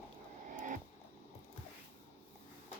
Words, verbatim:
(no speech)